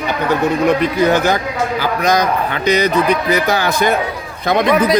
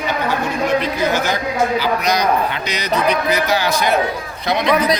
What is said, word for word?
আপনাদের গরুগুলো বিক্রি হয়ে যাক। আপনারা হাটে যদি ক্রেতা আসে স্বাভাবিক